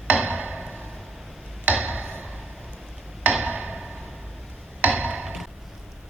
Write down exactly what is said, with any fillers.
(no speech)